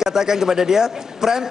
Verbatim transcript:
Katakan kepada dia, Prem